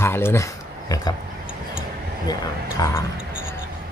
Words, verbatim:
ทาแล้วนะนะครับเนี่ยทา